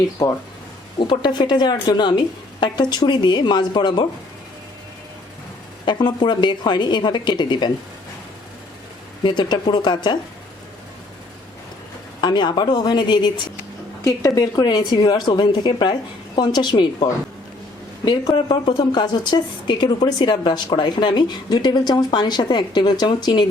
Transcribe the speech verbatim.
এরপর উপরটা ফেটে যাওয়ার জন্য আমি একটা ছুরি দিয়ে মাছ বরাবর, এখনো পুরো বেক হয়নি, এভাবে কেটে দিবেন। ভেতরটা পুরো কাঁচা। আমি আবারও ওভেনে দিয়ে দিচ্ছি। কেকটা বের করে এনেছি ভিউয়ার্স ওভেন থেকে প্রায় পঞ্চাশ মিনিট পর। বের করার পর প্রথম কাজ হচ্ছে কেকের উপরে সিরাপ ব্রাশ করা। এখানে আমি দুই টেবিল চামচ পানির সাথে এক টেবিল চামচ চিনি